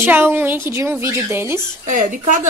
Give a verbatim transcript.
deixar um link de um vídeo deles. É, de cada